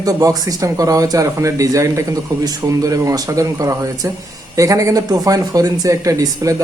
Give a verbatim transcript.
তো box system করা হয়েছে আর ফোনের ডিজাইনটা কিন্তু খুবই সুন্দর এবং অসাধারণ করা হয়েছে। এখানে কিন্তু টু পয়েন্ট ফোর ইঞ্চি একটা ডিসপ্লে